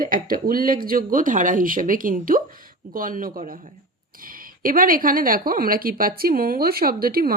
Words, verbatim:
একটা উল্লেখযোগ্য ধারা হিসেবে কিন্তু গণ্য করা হয়। এবার এখানে দেখো আমরা কি পাচ্ছি, মঙ্গল শব্দটি